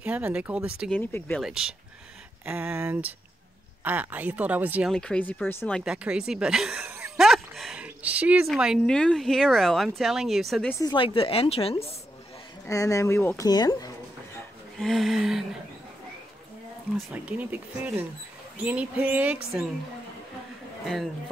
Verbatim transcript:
Kevin, they call this the guinea pig village. And I, I thought I was the only crazy person like that crazy, but she's my new hero, I'm telling you. So this is like the entrance. And then we walk in. And it's like guinea pig food and guinea pigs and and